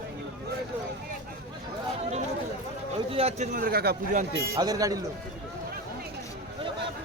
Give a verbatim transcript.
ওই তো যাচ্ছে তোমাদের কাকা পুজো আনতে, আগের গাড়ির লোক।